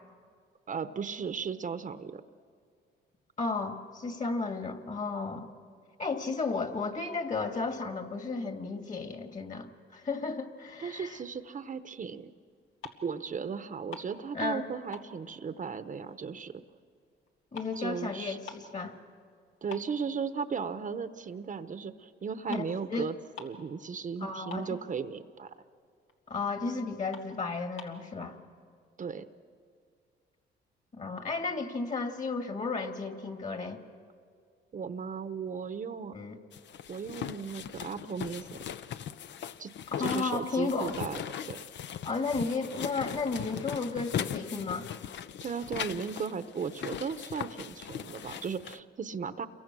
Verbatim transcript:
呃，不是，是交响乐。哦，是香的那种。哦，哎，其实我我对那个交响的不是很理解耶，真的。但是其实它还挺，我觉得哈，我觉得它大部分嗯，还挺直白的呀，就是你说交就是响乐器是吧？对，就是说他表达的情感，就是因为他也很没有歌直。词，你其实一哦，就是听就可以明白。哦，就是比较直白的那种是吧？对，哦，哎，那你平常是用什么软件听歌嘞？我吗？我用嗯。我用那个 Apple Music，就就是手哦，机苹果。附带的，对。哦，那你这那那你的中文歌曲可以听吗？对啊，对啊，里面歌还我觉得算挺全的吧，就是最起码大